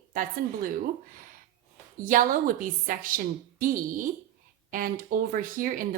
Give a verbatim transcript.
That's in blue. Yellow would be section B. And over here in the